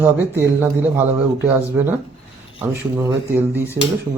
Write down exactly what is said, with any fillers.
ভাবে তেল না দিলে ভালোভাবে উঠে আসবে না। আমি সুন্দরভাবে তেল দিয়েছি বলে সুন্দর